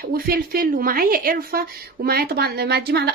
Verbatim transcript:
وفلفل ومعايا قرفه ومعايا طبعا مع دي معلقه